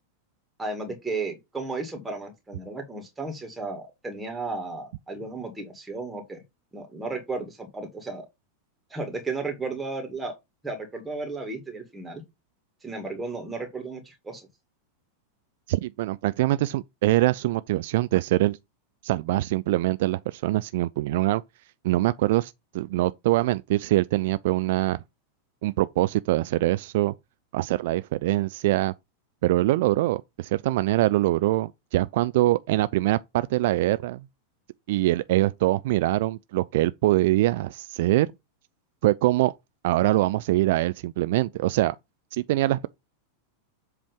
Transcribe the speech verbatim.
Además de que, ¿cómo hizo para mantener la constancia? O sea, ¿tenía alguna motivación o qué? No, no recuerdo esa parte. O sea, la verdad es que no recuerdo haberla, o sea, recuerdo haberla visto y el final. Sin embargo, no, no recuerdo muchas cosas. Sí, bueno, prácticamente su- era su motivación de ser el salvar simplemente a las personas sin empuñar un arma. No me acuerdo, s- no te voy a mentir si él tenía pues una, un propósito de hacer eso, hacer la diferencia, pero él lo logró, de cierta manera él lo logró. Ya cuando en la primera parte de la guerra y él- ellos todos miraron lo que él podía hacer, fue como, ahora lo vamos a seguir a él simplemente. O sea, sí tenía las